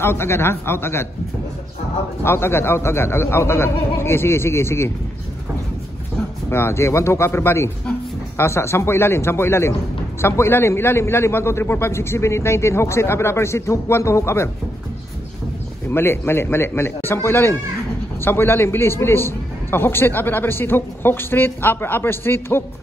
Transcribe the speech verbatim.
Out agad ha? Out agad. Out agad, out agad, out agad. Sige, sige, sige, sige. Ah, sige, one, two, upper body. Ah, sampo ilalim, sampo ilalim. Sampo ilalim, ilalim, ilalim. one, two, three, four, five, six, seven, eight, nine, ten. Hook set, upper, upper, sit, hook, one, two, hook, upper. Mali, mali, mali, mali. Sampo ilalim. Sampo ilalim, bilis, bilis. Hook set, upper, upper, sit, hook. Hook straight, upper, upper, straight, hook.